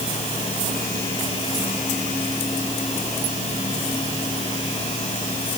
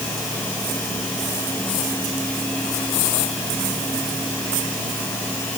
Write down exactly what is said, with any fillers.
(no speech)